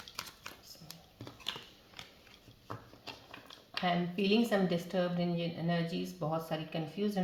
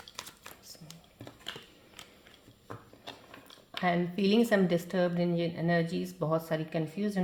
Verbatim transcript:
I am feeling some disturbed energies, बहुत सारी confusion